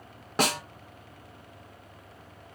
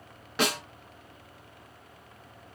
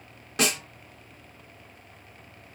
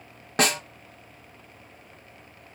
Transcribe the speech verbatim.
(no speech)